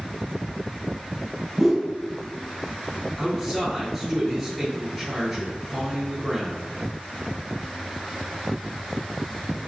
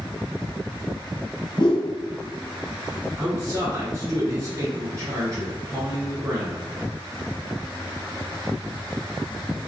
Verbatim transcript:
Outside stood his faithful charger, pawing the ground.